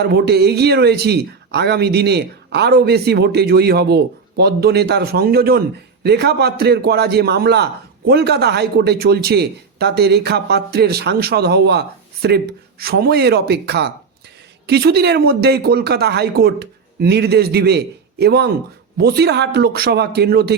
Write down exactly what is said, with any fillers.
ভোটে এগিয়ে রয়েছি, আগামী দিনে আরও বেশি ভোটে জয়ী হব। পদ্মনেতার সংযোজন রেখা পাত্রের করা যে মামলা কলকাতা হাইকোর্টে চলছে, তাতে রেখা পাত্রের সাংসদ হওয়া স্রেফ সময়ের অপেক্ষা। কিছুদিনের মধ্যেই কলকাতা হাইকোর্ট নির্দেশ দিবে এবং বসিরহাট লোকসভা কেন্দ্র থেকে